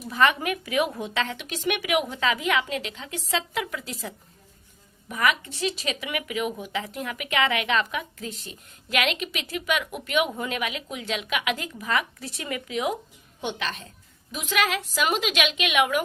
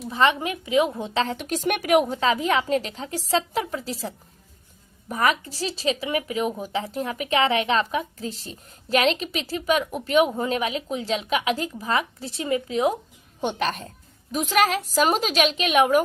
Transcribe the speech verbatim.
भाग में प्रयोग होता है। तो किसमें प्रयोग होता है? अभी आपने देखा कि सत्तर प्रतिशत भाग कृषि क्षेत्र में प्रयोग होता है। तो यहाँ पे क्या रहेगा आपका? कृषि। यानी कि पृथ्वी पर उपयोग होने वाले कुल जल का अधिक भाग कृषि में प्रयोग होता है। दूसरा है समुद्र जल के लवणों